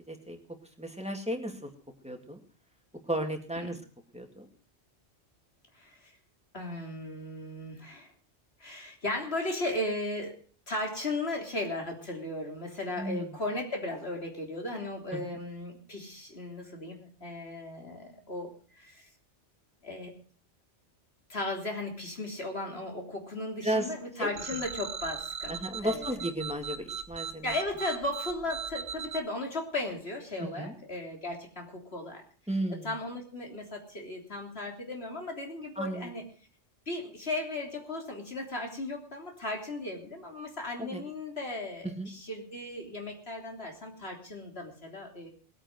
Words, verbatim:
Eteğin kokusu. Mesela şey nasıl kokuyordu? Bu kornetler nasıl kokuyordu? Emm, yani, böyle, şey, eee, tarçınlı şeyler hatırlıyorum. Mesela, eee, Hımm. kornet de biraz öyle geliyordu. Hani, o, Hı hı. emm, piş nasıl diyeyim, eee, o eee, taze, hani, pişmiş olan o o kokunun Biraz dışında bir şey tarçın da çok Hı baskın. hı. Evet. Waffle gibi mi acaba iç Ya, malzemesi? evet, evet, waffle'la ta tabii, tabii, ona çok benziyor şey Hı hı. olarak, eee, gerçekten koku olarak. Ya, Hımm. tam onun me mesela t eee, tam tarif edemiyorum ama dediğim gibi, böyle, Anladım. hani, bir şey verecek olursam içinde tarçın yoktu ama tarçın diyebilirim ama mesela Evet. annemin Hı de hı. pişirdiği yemeklerden dersem tarçın da mesela, eee